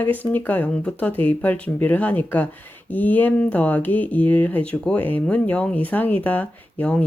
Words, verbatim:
하겠습니까? 영부터 대입할 준비를 하니까 이 엠 더하기 일 해주고 m은 영 이상이다. 영